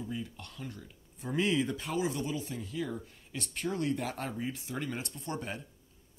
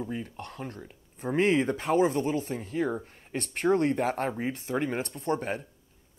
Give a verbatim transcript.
read one hundred. For me, the power of the little thing here is purely that I read thirty minutes before bed.